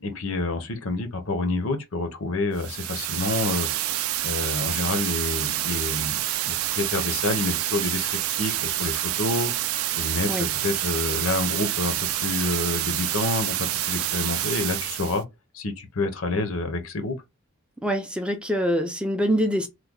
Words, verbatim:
Et puis, heu, ensuite, comme dit, par rapport au niveau, tu peux retrouver, heu, assez facilement, heu heu, en général, les les, mmh, les propriétaires des salles, ils mettent toujours du descriptif sur les photos et ils mettent, heu, Oui. peut-être, heu, là, un groupe un peu plus, heu, débutant, un groupe un peu plus expérimenté et là, tu sauras si tu peux être à l'aise, heu, avec ces groupes. Ouais, c'est vrai que c'est une bonne idée des